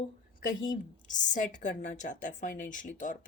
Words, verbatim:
कहीं सेट करना चाहता है फाइनेंशियली तौर पे,